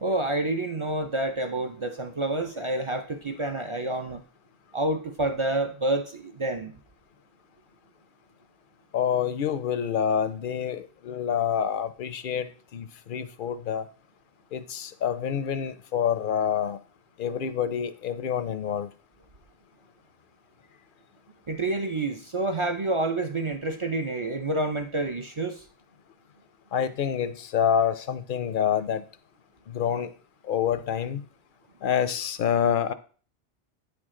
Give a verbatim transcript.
Oh, I didn't know that about the sunflowers. I'll have to keep an eye on out for the birds then. Uh, you will uh, they will uh, appreciate the free food. Uh, it's a win-win for uh, everybody, everyone involved. It really is. So, have you always been interested in uh, environmental issues? I think it's uh, something uh, that grown over time as uh,